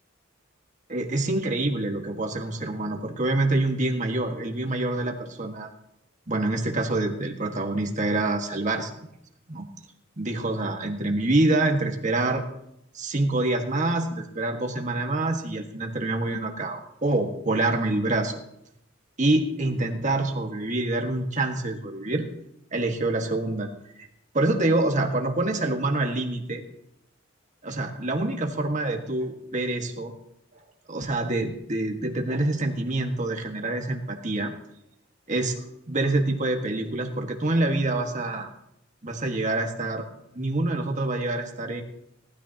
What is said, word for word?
Eh, Es increíble lo que puede hacer un ser humano, porque obviamente hay un bien mayor. El bien mayor de la persona, bueno, en este caso de- del protagonista era salvarse, ¿no? Dijo, o sea, entre mi vida, entre esperar cinco días más, entre esperar dos semanas más y al final terminar muriendo acá, o volarme el brazo y e intentar sobrevivir y darle un chance de sobrevivir, eligió la segunda. Por eso te digo, o sea, cuando pones al humano al límite, o sea, la única forma de tú ver eso, o sea, de, de, de tener ese sentimiento, de generar esa empatía, es ver ese tipo de películas, porque tú en la vida vas a, vas a llegar a estar, ninguno de nosotros va a llegar a estar en